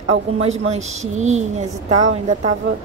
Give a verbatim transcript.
algumas manchinhas e tal, ainda tava